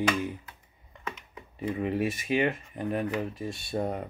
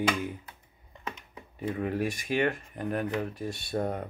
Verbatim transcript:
the, the release here, and then there's this uh,